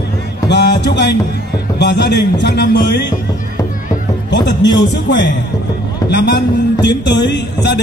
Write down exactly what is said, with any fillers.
và chúc anh và gia đình sang năm mới có thật nhiều sức khỏe, làm ăn tiến tới gia đình.